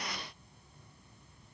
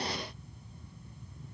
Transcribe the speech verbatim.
(no speech)